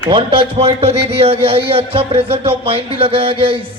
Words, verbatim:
one touch point तो दे दिया गया, ये अच्छा प्रेजेंट ऑफ माइंड भी लगाया गया इस